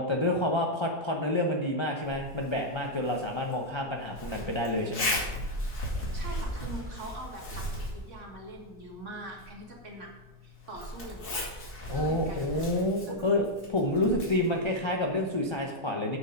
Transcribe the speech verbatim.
แต่ด้วยความว่าพอดพอดในเรื่องมันดีมากใช่ไหมมันแบกมากจนเราสามารถมองข้ามปัญหาพวกนั้นไปได้เลยใช่ไหมใช่ค่ะคือเขาเอาแบบหลักจิตวิทยามาเล่นเยอะมากแทนที่จะเป็นหนังต่อสู้โอ้โหก็ผมรู้สึกธีมมันคล้ายๆกับเรื่อง Suicide Squad เลยนี่